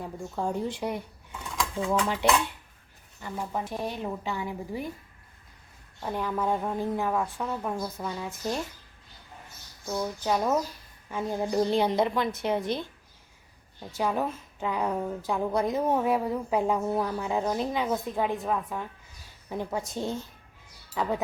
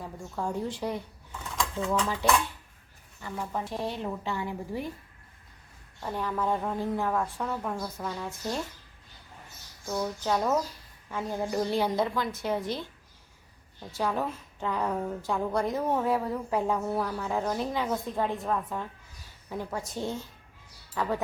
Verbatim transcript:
આ બધું કાઢ્યું છે ધોવા માટે. આમાં પણ છે લોટા અને બધું, અને આ મારા રનિંગના વાસણો પણ ઘસવાના છે. તો ચાલો, આની અંદર ડોલની અંદર પણ છે હજી. તો ચાલો ચાલુ કરી દઉં હવે આ બધું. પહેલાં હું આ મારા રનિંગના ઘસી કાઢીશ વાસણ, અને પછી આ બધા